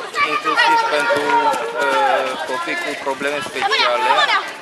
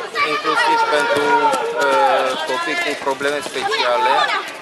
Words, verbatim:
inclusiv pentru uh, copii cu probleme speciale.